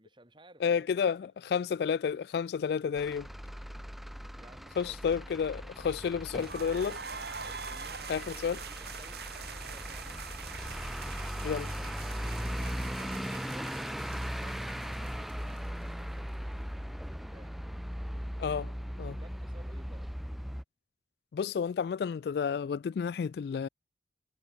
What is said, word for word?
مش مش عارف آه والله. كده خمسة تلاتة خمسة تلاتة تقريبا. يا عم خش خلاص. طيب كده، خش له بسؤال كده يلا. آخر سؤال. يلا. اه اه. ده اختصار ايه بقى؟ بص، هو انت عامة انت ده وديتني ناحية